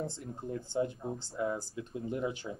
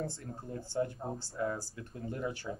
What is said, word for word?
include such books as Between Literature